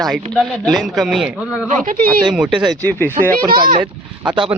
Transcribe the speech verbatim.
Height length कमी आहे. आता मोठ्या साईजची पिसे आपण काढलेत. आता आपण